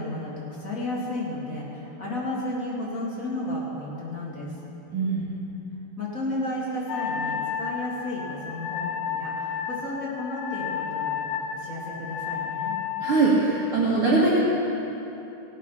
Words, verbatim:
があると腐りやすいので、洗わずに保存するのがポイントなんです。うん、まとめ買いした際に使いやすい保存方法や保存で困っていることがあればお知らせくださいね。はい、あのなるべく